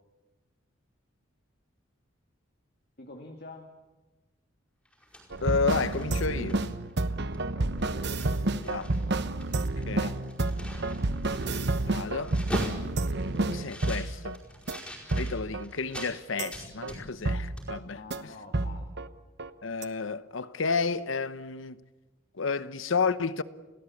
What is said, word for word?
Chi comincia? Uh, dai, comincio io. Ok. Vado. Cos'è questo? Titolo di Cringer Fest. Ma che cos'è? Vabbè. Uh, ok. Um, uh, di solito